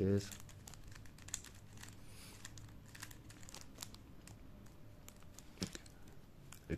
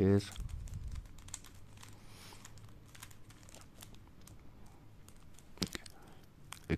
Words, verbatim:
is